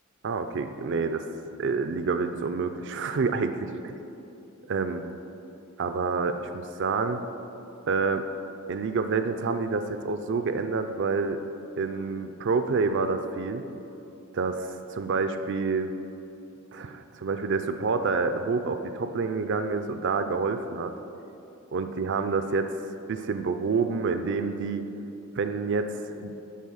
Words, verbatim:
Ah, okay. Ne, das, äh, Liga ist unmöglich früh eigentlich. Ähm, aber ich muss sagen, äh, in League of Legends haben die das jetzt auch so geändert, weil in Pro Play war das viel, dass zum Beispiel, zum Beispiel der Supporter hoch auf die Top-Lane gegangen ist und da geholfen hat. Und die haben das jetzt ein bisschen behoben, indem die, wenn jetzt